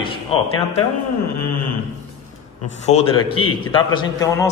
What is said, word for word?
Ó, tem até um, um, um folder aqui que dá pra gente ter uma noção.